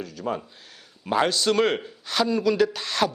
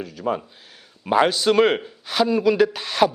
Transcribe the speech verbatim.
주지만 말씀을 한 군데 다